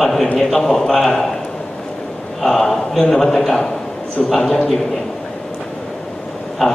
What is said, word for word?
ก่อนอื่นเนี่ยต้องบอกว่าเรื่องนวัตกรรมสู่ความยั่งยืนเนี่ย